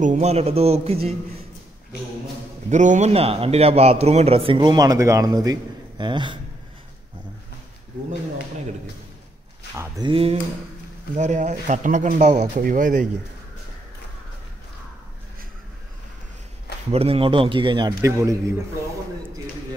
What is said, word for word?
റൂമാണ് കേട്ടോ നോക്കി ജി. ഇത് റൂം തന്നെയാ കണ്ടില്ല, ബാത്റൂം ഡ്രസ്സിങ് റൂമാണ് ഇത് കാണുന്നത്. അത് എന്താ പറയാ കട്ടണൊക്കെ ഉണ്ടാവും ഒക്കെ ഒഴിവായതേക്ക്. ഇവിടെ നിന്ന് ഇങ്ങോട്ട് നോക്കിക്കഴിഞ്ഞാൽ അടിപൊളി വ്യൂ.